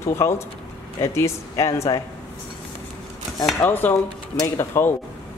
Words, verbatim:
to hold at this end side, and also make the hole